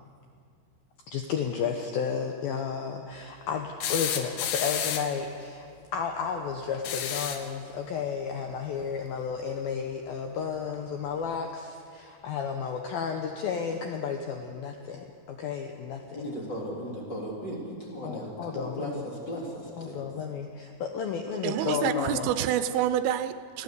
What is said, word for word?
just getting dressed up, y'all. I listen, the other night, I, I was dressed to the nines, okay? I had my hair in my little anime uh, buns with my locks. I had on my Wakanda chain. Couldn't nobody tell me nothing, okay? Nothing. You need to photo. You need to photo. Come on now. Hold on. Bless us. Bless us. Hold on. Let me. Let, let me. Let me. And what was that Crystal Transformer diet?